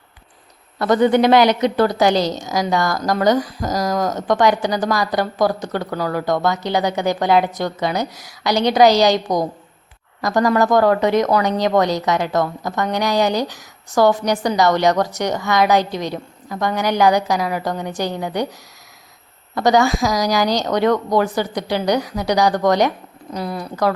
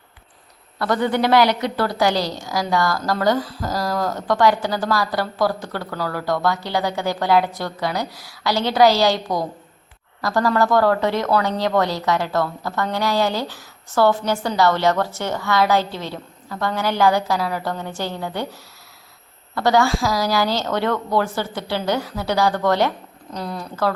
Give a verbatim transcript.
അപ്പോൾ ഇത് ഇതിൻ്റെ മേലേക്ക് ഇട്ട് കൊടുത്താലേ എന്താ നമ്മൾ ഇപ്പോൾ പരത്തുന്നത് മാത്രം പുറത്തേക്ക് എടുക്കണുള്ളൂ കേട്ടോ. ബാക്കിയുള്ളതൊക്കെ അതേപോലെ അടച്ചു വെക്കുകയാണ്, അല്ലെങ്കിൽ ഡ്രൈ ആയി പോവും. അപ്പോൾ നമ്മളെ പൊറോട്ട ഒരു ഉണങ്ങിയ പോലെ കേട്ടോ. അപ്പോൾ അങ്ങനെ ആയാൽ സോഫ്റ്റ്നെസ് ഉണ്ടാവില്ല, കുറച്ച് ഹാർഡായിട്ട് വരും. അപ്പോൾ അങ്ങനെ അല്ലാതെ വെക്കാനാണ് കേട്ടോ അങ്ങനെ ചെയ്യുന്നത്. അപ്പോൾ ഇതാ ഞാൻ ഒരു ബോൾസ് എടുത്തിട്ടുണ്ട്. എന്നിട്ട് ഇതാ അതുപോലെ